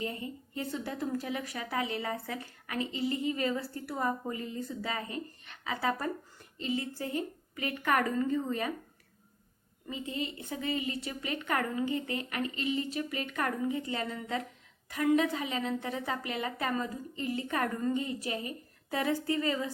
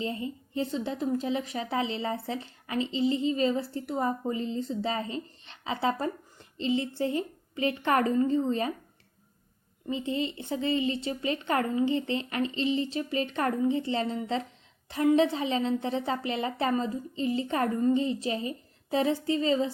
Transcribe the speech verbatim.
आहे हे सुद्धा तुमच्या लक्षात आलेलं असेल आणि इडली ही व्यवस्थित वाफवलेली सुद्धा आहे। आता आपण इडलीचे हे प्लेट काढून घेऊया। मी ते सगळे इडलीचे प्लेट काढून घेते आणि इडलीचे प्लेट काढून घेतल्यानंतर थंड झाल्यानंतरच आपल्याला त्यामधून इडली काढून घ्यायची आहे, तरच ती व्यवस्थित